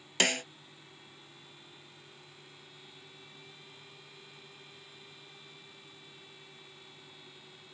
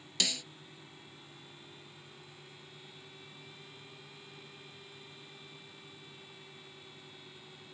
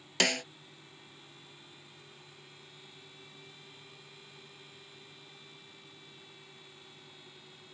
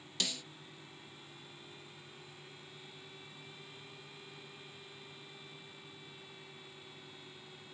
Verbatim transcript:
(no speech)